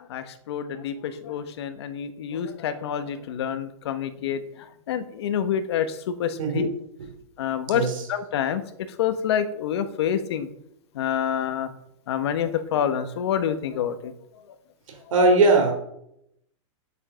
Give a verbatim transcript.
uh, explore the deepest ocean, and u- use technology to learn, communicate, and innovate at super speed. Mm-hmm. Uh, but Yes. sometimes it feels like we are facing uh, uh, many of the problems. So, what do you think about it? Uh, yeah,